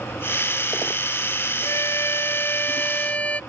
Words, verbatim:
(no speech)